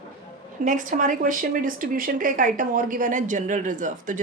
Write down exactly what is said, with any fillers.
Next हमारे question में distribution का एक आइटम और गिवन है, जनरल रिजर्व। तो